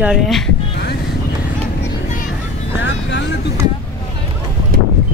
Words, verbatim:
जा रहे हैं।